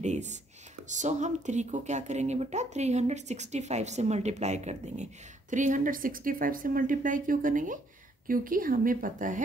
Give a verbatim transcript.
Days. सो हम three को क्या करेंगे बेटा, थ्री हंड्रेड सिक्सटी फाइव से मल्टीप्लाई कर देंगे। थ्री हंड्रेड सिक्सटी फाइव से मल्टीप्लाई क्यों करेंगे, क्योंकि हमें पता है